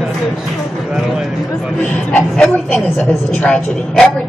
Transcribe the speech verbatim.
Everything is a, is a tragedy. Everything.